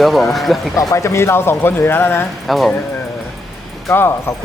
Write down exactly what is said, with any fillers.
ครับผมต่อไปจะมีเราสองคนอยู่ในนั้นแล้วนะครับผมก็ขอบ